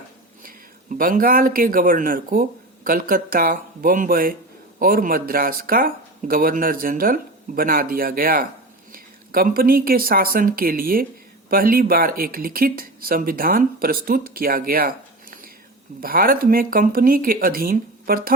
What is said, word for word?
बंगाल के गवर्नर को कलकत्ता, बम्बई और मद्रास का गवर्नर जनरल बना दिया गया। कंपनी के शासन के लिए पहली बार एक लिखित संविधान प्रस्तुत किया गया। भारत में कंपनी के अधीन प्रथम